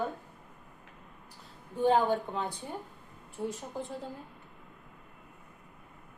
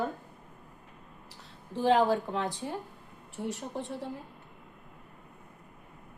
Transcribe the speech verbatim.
દોરા વર્કમાં છે, જોઈ શકો છો તમે।